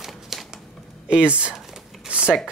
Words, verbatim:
is sick.